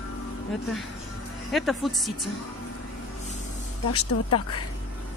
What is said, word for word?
Это, это Food City. Так что вот так.